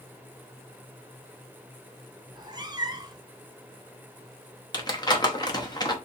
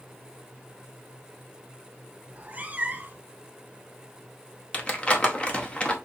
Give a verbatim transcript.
(no speech)